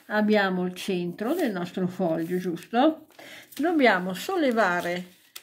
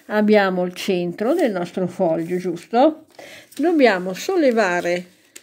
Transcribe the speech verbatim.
abbiamo il centro del nostro foglio, giusto? Dobbiamo sollevare